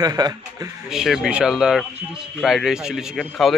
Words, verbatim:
সে বিশালদার fried rice chilli chicken খাওয়া